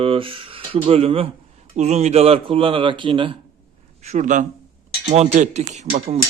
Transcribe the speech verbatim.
Şu bölümü uzun vidalar kullanarak yine şuradan monte ettik. Bakın bu